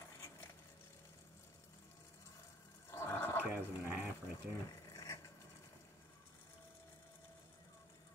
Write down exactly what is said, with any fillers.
That's a chasm and a half right there.